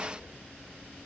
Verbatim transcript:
(no speech)